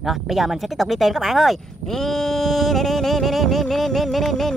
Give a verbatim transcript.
Rồi bây giờ mình sẽ tiếp tục đi tìm các bạn ơi.